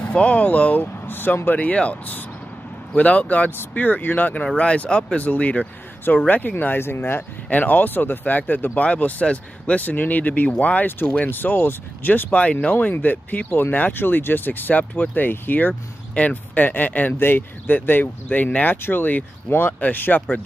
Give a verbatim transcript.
follow somebody else. Without God's Spirit, you're not going to rise up as a leader. So recognizing that, and also the fact that the Bible says, listen, you need to be wise to win souls, just by knowing that people naturally just accept what they hear, and and, and they, they they they naturally want a shepherd.